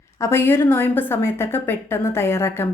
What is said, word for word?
അപ്പോൾ ഈ ഒരു നോയമ്പ് സമയത്തൊക്കെ പെട്ടെന്ന് തയ്യാറാക്കാൻ